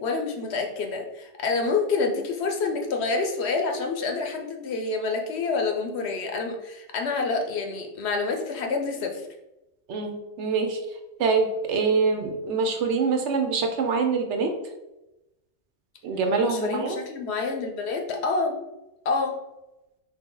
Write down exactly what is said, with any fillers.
وأنا مش متأكدة، أنا ممكن أدّيكِ فرصة إنِّك تغيّري السؤال عشان مش قادرة أحدد هي ملكية والّا جمهورية، أنا م أنا على يعني معلوماتي في الحاجات دي صفر. إمم، ماشي. طيب آآ مشهورين مثلًا بشكل معيّن للبنات؟ جمالهم مشهورين معيّن؟ بشكل معيّن للبنات، آه، آه.